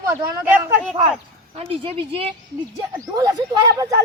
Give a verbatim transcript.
વધવાનો એક જ ડીજે બીજે ડીજે ઢોલ હશે તો આપણે